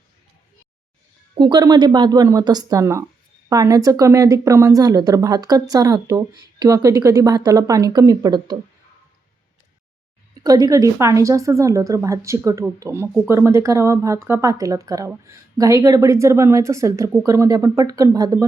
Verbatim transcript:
कुकरमध्ये भात बनवत असताना पाण्याचं कमी अधिक प्रमाण झालं तर भात कच्चा राहतो किंवा कधी कधी भाताला पाणी कमी पडतं. कधी कधी पाणी जास्त झालं तर भात चिकट होतो. मग कुकरमध्ये करावा भात का पातेल्यात करावा? घाई गडबडीत जर बनवायचं असेल तर कुकरमध्ये आपण पटकन भात बन